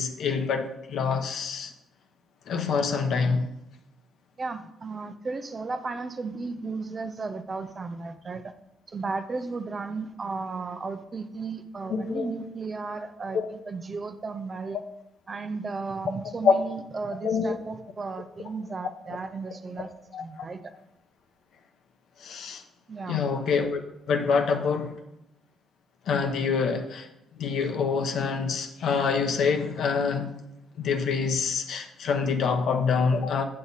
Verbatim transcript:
ill but loss for some time. Yeah, uh, actually solar panels would be useless uh, without sunlight, right? So batteries would run uh, out quickly uh, when the nuclear, I think a geothermal, and um, so many uh, this type of uh, things are there in the solar system, right? Yeah. Yeah, okay, but, but what about uh, the uh, the oceans? Uh, you said uh, they freeze from the top up down. Uh,